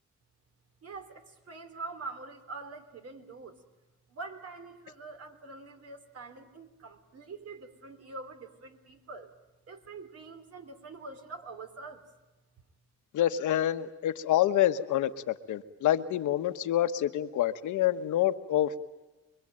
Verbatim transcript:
Yes, it's strange how memories are like hidden doors. One tiny figure, and suddenly we are standing in completely different year with different people, different dreams, and different version of ourselves. Yes, and it's always unexpected. Like the moments you are sitting quietly and note of